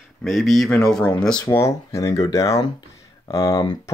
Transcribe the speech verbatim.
maybe even over on this wall and then go down. Um,